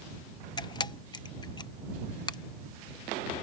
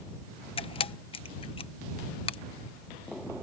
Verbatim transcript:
(no speech)